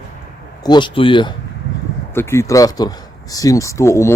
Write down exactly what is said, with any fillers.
Коштує такий трактор сім сто умов.